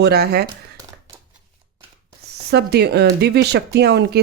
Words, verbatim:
हो रहा है। सब दिव्य शक्तियाँ उनके